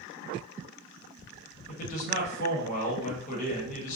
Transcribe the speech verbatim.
If it does not foam well when put in, it is